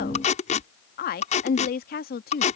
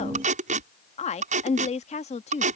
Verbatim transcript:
I and Blaze Castle too.